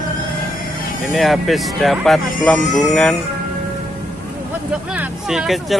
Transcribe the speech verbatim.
Ini habis dapat pelembungan si kecil.